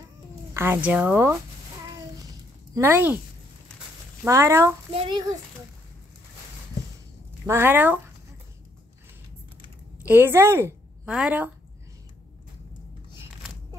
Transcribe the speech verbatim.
आ जाओ। नहीं, बाहर आओ, बाहर आओ। एजल, बाहर आओ।